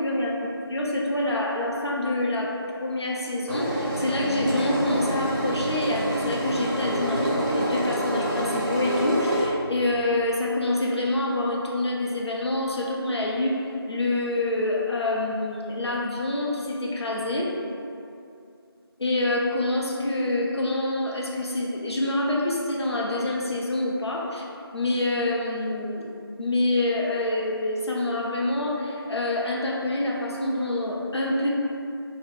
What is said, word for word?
D'ailleurs, c'est toi la, la fin de la première saison, c'est là que j'ai vraiment commencé à accrocher et c'est là que j'ai vu la dynamique entre les deux personnages principaux et tout. Et euh, ça commençait vraiment à avoir une tournure des événements, surtout quand il y a eu euh, l'avion qui s'est écrasé. Et euh, comment est-ce que, comment est-ce que c'est, je me rappelle plus si c'était dans la deuxième saison ou pas, mais, euh, mais euh, ça m'a vraiment euh, interpellé la façon dont un peu